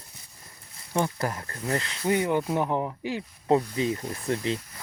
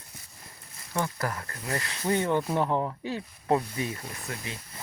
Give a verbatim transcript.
Отак, знайшли одного і побігли собі.